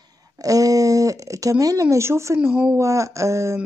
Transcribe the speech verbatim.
آه كمان لما يشوف ان هو آه